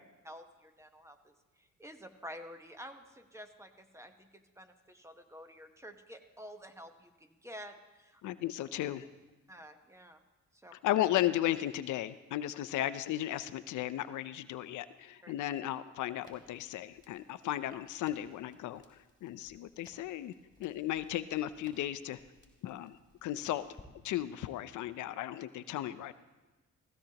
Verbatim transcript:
health, your dental health is is a priority. I would suggest, like I said, I think it's beneficial to go to your church, get all the help you can get. I think so too. Uh, yeah. So I won't let him do anything today. I'm just going to say I just need an estimate today. I'm not ready to do it yet. And then I'll find out what they say. And I'll find out on Sunday when I go and see what they say. And it might take them a few days to um, consult too before I find out. I don't think they tell me right